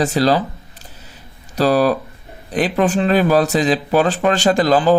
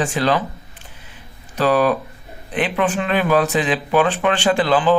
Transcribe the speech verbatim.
ছিল। তো এই প্রশ্নটি বলছে যে পরস্পরের সাথে লম্বা